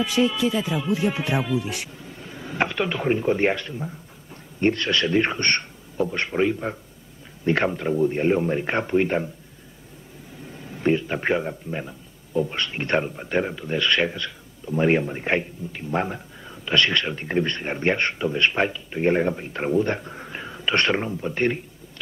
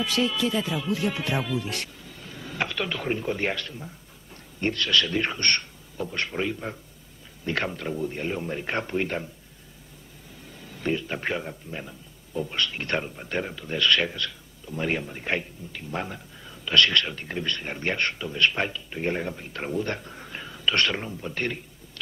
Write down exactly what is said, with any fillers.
και τα τραγούδια που τραγούδισε. Αυτό το χρονικό διάστημα γύρισα σε δίσκους, όπως προείπα, δικά μου τραγούδια. Λέω μερικά που ήταν τα πιο αγαπημένα μου, όπως την κιθάρα του πατέρα, το «Δεν ξέχασα», το «Μαρία Μαρικάκη μου», τη «Μάνα», το «Ας ήξερα τι κρύβει στην καρδιά σου», το «Βεσπάκι», το «Γέλαγα τραγούδα», το «Στερνό μου ποτήρι».